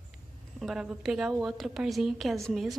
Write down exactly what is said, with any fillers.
Agora eu vou pegar o outro parzinho aqui, as mesmas.